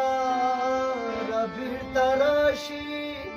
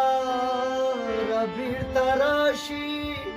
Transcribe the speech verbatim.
রবির তারাশি